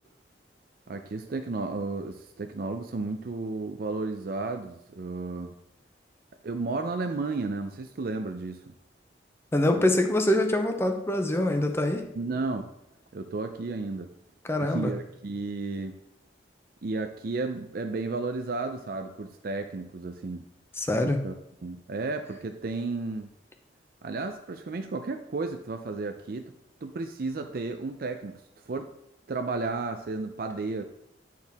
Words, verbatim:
Aqui os, tecno, os tecnólogos são muito valorizados. ah, Eu moro na Alemanha, né? Não sei se tu lembra disso. Eu não pensei que você já tinha voltado pro Brasil, ainda tá aí? Não, eu tô aqui ainda. E Caramba. aqui, e aqui é, é bem valorizado, sabe? Cursos técnicos, assim. Sério? É, porque tem. Aliás, praticamente qualquer coisa que tu vai fazer aqui, tu, tu precisa ter um técnico. Se tu for trabalhar sendo padeiro,